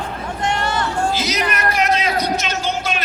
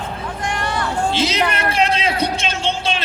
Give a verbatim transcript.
이백까지의 국정농단